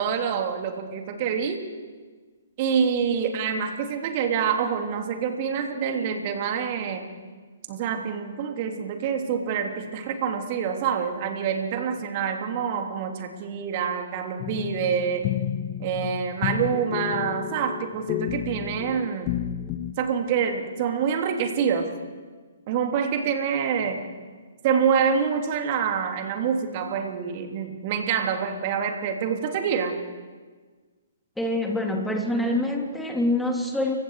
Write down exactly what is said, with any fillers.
todo lo, lo poquito que vi. Y además que siento que allá, ojo, no sé qué opinas del, del tema de, o sea, tienen como que siento que súper artistas reconocidos, ¿sabes? A nivel internacional, como, como Shakira, Carlos Vive, eh, Maluma, ¿sabes? Tipo, siento que tienen, o sea, como que son muy enriquecidos. Es un país que tiene, se mueve mucho en la, en la música, pues, y me encanta, pues, a ver, ¿te, te gusta Shakira? Eh, bueno, personalmente no soy